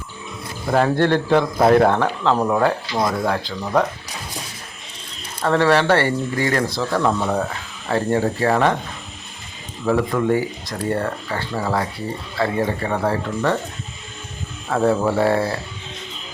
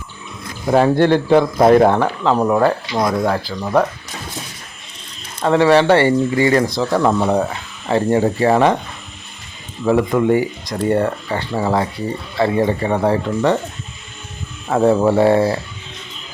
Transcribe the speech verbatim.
ഒരു അഞ്ച് ലിറ്റർ തൈരാണ് നമ്മളിവിടെ മോര് കാച്ചുന്നത്. അതിന് വേണ്ട ഇൻഗ്രീഡിയൻസൊക്കെ നമ്മൾ അരിഞ്ഞെടുക്കുകയാണ്. വെളുത്തുള്ളി ചെറിയ കഷ്ണങ്ങളാക്കി അരിഞ്ഞെടുക്കേണ്ടതായിട്ടുണ്ട്. അതേപോലെ